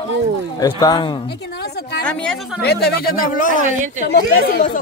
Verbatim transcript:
Están... Es que no lo socaron. A mí eso son los... Este bicho está flojo.